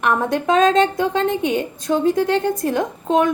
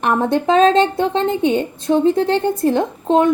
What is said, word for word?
আমাদের পাড়ার এক দোকানে গিয়ে ছবি তো দেখেছিল কোল্ড